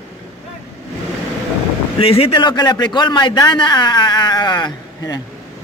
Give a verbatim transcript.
Le hiciste lo que le aplicó el Maidana a... a, a, a mira.